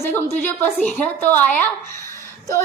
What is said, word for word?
से कम तुझे पसीना तो आया। तो